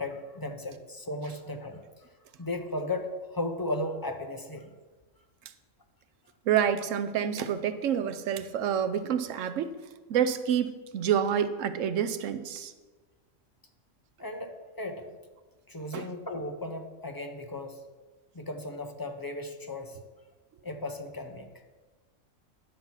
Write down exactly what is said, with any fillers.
protect themselves so much that uh, they forget how to allow happiness in. Right, sometimes protecting ourselves uh, becomes a habit that's keep joy at a distance. And yet, choosing to open up again because becomes one of the bravest choice a person can make.